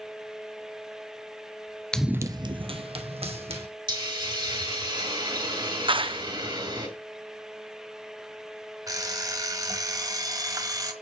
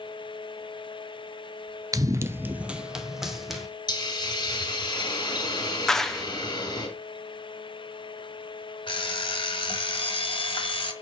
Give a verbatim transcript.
(no speech)